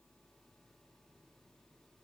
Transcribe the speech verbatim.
(no speech)